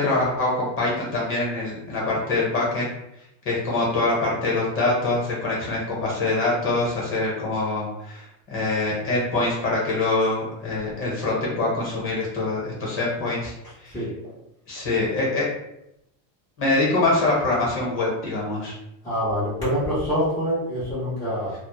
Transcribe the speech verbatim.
trabajado con Python también en, el- en la parte del backend, que es como toda la parte de los datos, hacer conexiones con base de datos, hacer como eh, endpoints para que luego eh, el frontend pueda consumir estos, estos endpoints. Sí. Sí, eh, eh, me dedico más a la programación web, digamos. Ah, vale. Por ejemplo, software, eso nunca.